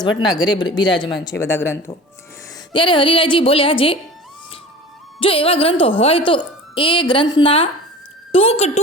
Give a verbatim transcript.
ભટ્ટના ઘરે બિરાજમાન છે બધા ગ્રંથો. ત્યારે હરિરાયજી બોલ્યા, જે જો એવા ગ્રંથો હોય તો એ ગ્રંથના ટૂંક ટૂંક